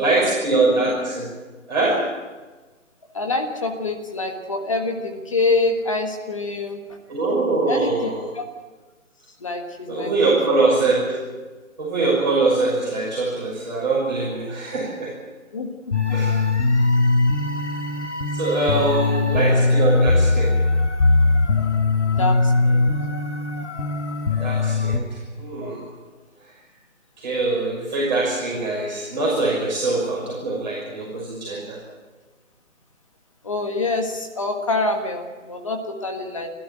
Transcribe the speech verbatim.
Light tea or dark tea? Eh? I like chocolates like for everything, cake, ice cream, anything. Oh. Like is my Even your favorite. color set. Even your color set is like chocolate, so I don't blame you. So um light skin or dark skin? Dark skin. Dark skin. Hmm. Okay, uh, very dark skin guys. Not like yourself, I'm talking of like the opposite gender. Oh yes, or caramel, but not totally light.